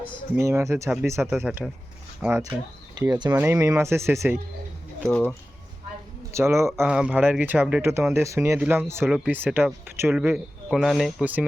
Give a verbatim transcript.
মে মাসে ছাব্বিশ সাতাশ আঠাশ, আচ্ছা ঠিক আছে, মানে এই মে মাসের শেষেই। তো চলো ভাড়ার কিছু আপডেটও তোমাদের শুনিয়ে দিলাম। ষোলো পিস সেট আপ চলবে কোণা নেই পশ্চিমে।